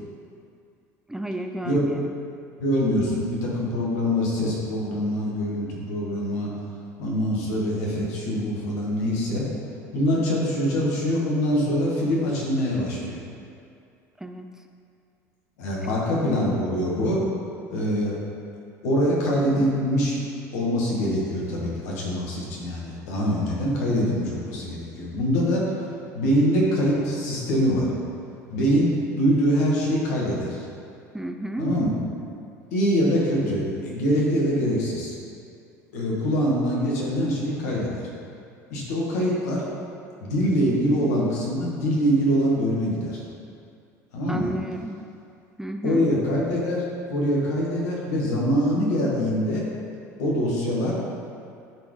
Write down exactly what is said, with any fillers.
Hayır, Gö görmüyorum. görmüyorsun. Birtakım programlar, ses programı, görüntü programı, ondan sonra efekt şu bu falan neyse. Bunlar çalışıyor çalışıyor. Ondan sonra film açılmaya başlıyor. Evet. Yani arka plan oluyor bu. Ee, oraya kaydedilmiş olması gerekiyor tabii ki açılması için yani. Daha önceden kaydedilmiş olması gerekiyor. Bunda da beyinde kayıt sistemi var. Beyin duyduğu her şeyi kaydeder. Hı hı. Tamam mı? İyi ya da kötü, gerekli ya da gereksiz. Ee, kulağından geçen her şeyi kaydeder. İşte o kayıtlar dille ilgili olan kısmına, dille ilgili olan bölüme gider. Tamam mı? Anlıyorum. Hı hı. Oraya kaydeder, oraya kaydeder ve zamanı geldiğinde o dosyalar